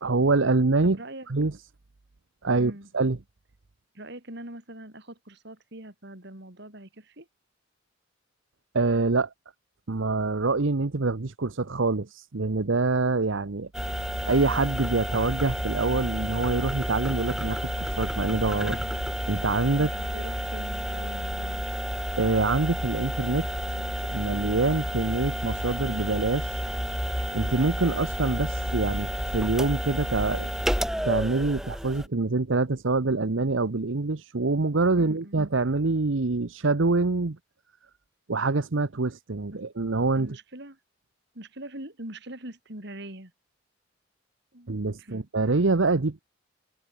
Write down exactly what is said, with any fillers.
هو طب الألماني رأيك كويس. أيوه إمم، اسألي. رأيك إن أنا مثلًا آخد كورسات فيها فده الموضوع ده هيكفّي؟ آه لا، ما رأيي إن أنت ما تاخديش كورسات خالص، لأن ده يعني أي حد بيتوجه في الأول إن هو يروح يتعلم يقول لك أنا هاخد كورسات، مع إن ده غلط. أنت عندك طب إيه رأيك كده نتعلم إزاي؟ آه عندك الإنترنت مليان كمية مصادر ببلاش. أنت ممكن أصلا بس يعني في اليوم كده تع- تعملي تحفظي كلمتين تلاتة سواء بالألماني أو بالإنجليش، ومجرد إن إمم، أنت إمم. هتعملي شادوينج وحاجة اسمها تويستنج بس إن هو أنت المشكلة المشكلة في ال المشكلة في الاستمرارية. الاستمرارية بقى دي